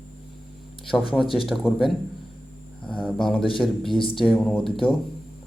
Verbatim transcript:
সবসময় চেষ্টা করবেন বাংলাদেশের বিএসটিআই অনুমোদিত